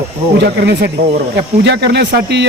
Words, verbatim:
पूजा करण्यासाठी. त्या पूजा करण्यासाठी